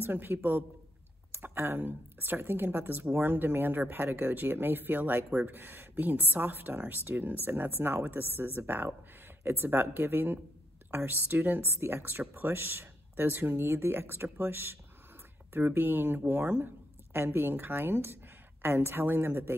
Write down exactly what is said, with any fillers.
When people um, start thinking about this warm demander pedagogy, it may feel like we're being soft on our students, and that's not what this is about. It's about giving our students the extra push, those who need the extra push, through being warm and being kind and telling them that they